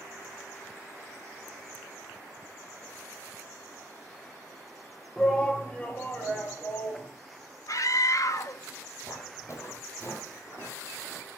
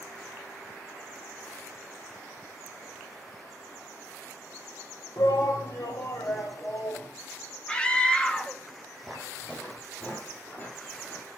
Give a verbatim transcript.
(no speech)